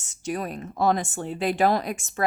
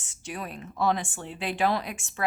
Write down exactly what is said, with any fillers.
doing, honestly. They don't express